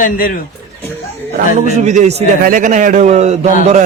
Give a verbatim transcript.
সুবিধা খাইলে কেন হেড দম ধরে